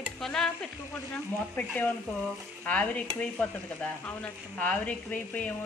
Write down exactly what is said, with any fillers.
పెట్టుకోకూడదా? మూత పెట్టేవనుకో ఆవిరి ఎక్కువైపోతుంది కదా. ఆవిరి ఎక్కువైపోయి